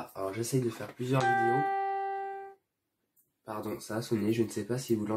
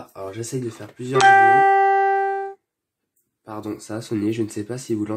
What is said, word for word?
Alors j'essaye de faire plusieurs vidéos. Pardon, ça a sonné, je ne sais pas si vous l'entendez.